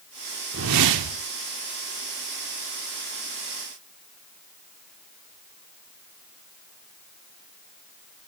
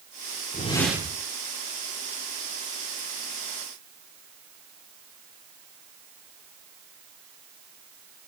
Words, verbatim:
(no speech)